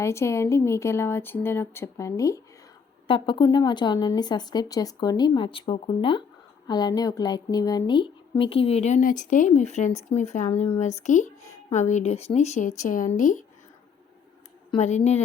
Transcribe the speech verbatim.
Try చేయండి, మీకు ఎలా వచ్చిందో నాకు చెప్పండి. తప్పకుండా మా ఛానల్ని సబ్స్క్రైబ్ చేసుకోండి మర్చిపోకుండా. అలానే ఒక లైక్ని ఇవ్వండి. మీకు ఈ వీడియో నచ్చితే మీ ఫ్రెండ్స్కి మీ ఫ్యామిలీ మెంబర్స్కి మా వీడియోస్ని షేర్ చేయండి. మరిన్ని